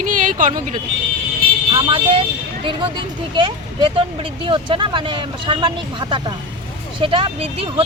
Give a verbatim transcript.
এই কর্মবিরতি আমাদের দীর্ঘদিন থেকে বেতন বৃদ্ধি হচ্ছে না, মানে সাম্মানিক ভাতাটা সেটা বৃদ্ধি